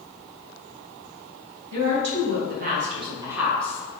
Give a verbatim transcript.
There are two of the masters in the house.